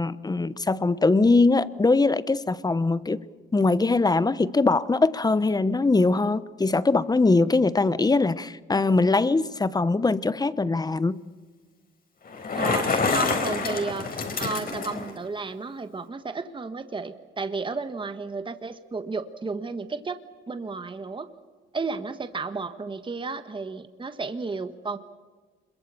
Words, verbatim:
ừm, xà phòng tự nhiên á, đối với lại cái xà phòng mà, kiểu, ngoài kia hay làm á, thì cái bọt nó ít hơn hay là nó nhiều hơn? Chị sợ cái bọt nó nhiều cái người ta nghĩ á là, ờ, mình lấy xà phòng ở bên chỗ khác rồi làm. Hông, thường thì, ờ, ờ, xà phòng mình tự làm á thì bọt nó sẽ ít hơn á chị, tại vì ở bên ngoài thì người ta sẽ s phục dụng dùng thêm những cái chất bên ngoài nữa, ý là nó sẽ tạo bọt đồ này kia á thì nó sẽ nhiều, còn